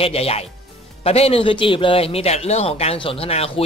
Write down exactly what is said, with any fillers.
เภทใหญ่ๆประเภทหนึ่งคือจีบเลยมีแต่เรื่องของการสนทนาคุย